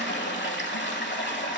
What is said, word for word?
(no speech)